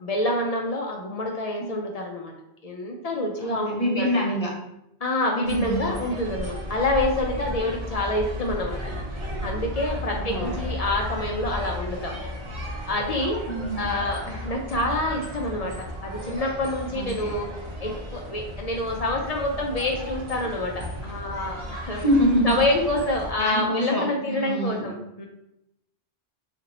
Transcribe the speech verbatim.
బెల్లం అన్నంలో ఆ గుమ్మడికాయ ఏసి వండుతారనమాట. ఎంత రుచిగా ఓకే. ఉంటుందంటే విభిన్నంగా. ఆ! విభిన్నంగా ఉంటుందనమాట. అలా వేసి వండితే ఆ దేవుడికి చాలా ఇష్టమనమాట. అందుకే ప్రత్యేకించి ఓహ్! ఆ సమయంలో అలా వండుతాం. అది హుహు. ఆహ్, నాకు చాలా ఇష్టమనమాట. అది చిన్నప్పటి నుంచి నేను ఓకే. ఎక్కువ వె నేను సంవత్సరం మొత్తం వేచి చూస్తాననమాట. ఆహ్, సమయం కోసం ఆ టైమ్ కోసం. బెల్లపన్నం తినడం హ్మ్. కోసం. హ్మ్.